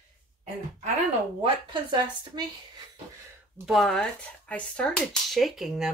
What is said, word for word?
And I don't know what possessed me, but I started shaking them